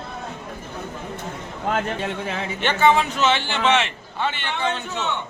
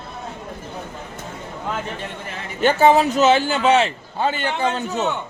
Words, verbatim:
એકાવનસો હાલ ને ભાઈ, સાડી એકાવનસો.